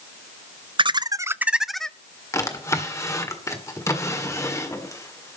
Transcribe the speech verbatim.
(no speech)